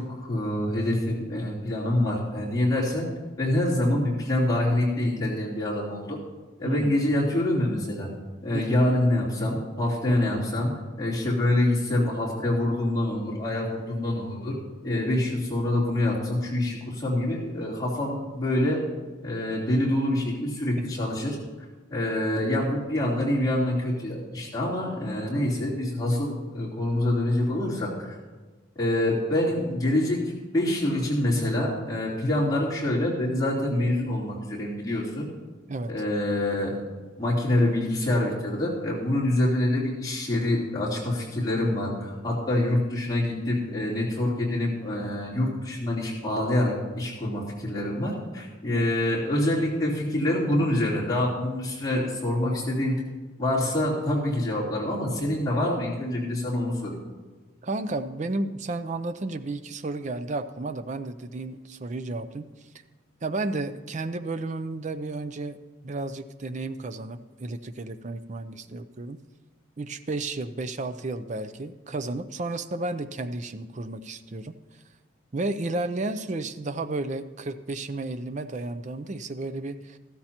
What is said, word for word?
eee, hedefim, eee, planım var. Eee, niye dersen ben her zaman bir plan dâhiliyette ilerleyen bir adam oldum. Ya, ben gece yatıyorum ya mesela, Hı eee, hı. yarın ne yapsam, haftaya ne yapsam, eee, işte, böyle gitsem haftaya vurduğumdan olur, aya vurduğumdan olur, eee, beş yıl sonra da bunu yapsam, şu işi kursam gibi, eee, kafam böyle, eee, deli dolu bir şekilde sürekli çalışır. Eee, ya, bu bir yandan iyi bir yandan kötü ya işte ama, eee, neyse biz asıl, ııı, konumuza dönecek olursak, eee, benim gelecek beş yıl için mesela, eee, planlarım şöyle: Ben zaten mezun olmak üzereyim biliyorsun. Evet. Eee, makine ve bilgisayar bitirdim. Eee, bunun üzerine de bir iş yeri açma fikirlerim var. Hatta yurt dışına gidip, eee, network edinip, eee, yurt dışından iş bağlayarak iş kurma fikirlerim var. Eee, özellikle fikirlerim bunun üzerine. Daha bunun üstüne sormak istediğin varsa tabii ki cevaplarım ama senin de var mı? İlk önce bir de sana onu sorayım. Kanka benim sen anlatınca bir iki soru geldi aklıma da ben de dediğin soruyu cevaplayayım. Ya ben de kendi bölümümde bir önce birazcık deneyim kazanıp elektrik elektronik mühendisliği okuyorum. üç beş yıl, beş altı yıl belki kazanıp sonrasında ben de kendi işimi kurmak istiyorum. Ve ilerleyen süreçte daha böyle kırk beşime ellime dayandığımda ise böyle bir